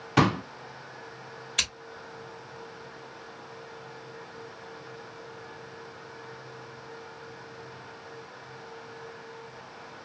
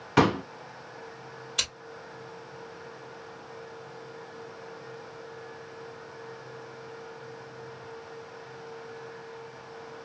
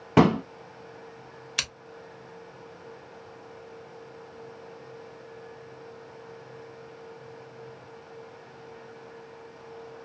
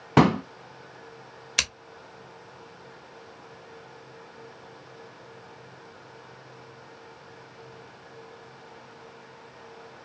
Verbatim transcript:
(no speech)